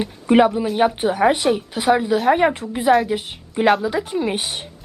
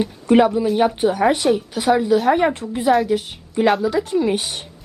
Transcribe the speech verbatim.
Gül ablanın yaptığı her şey, tasarladığı her yer çok güzeldir. Gül abla da kimmiş?